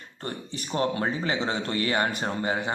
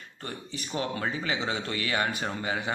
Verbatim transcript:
तो इसको आप मल्टीप्लाई करोगे तो ये आंसर हमारे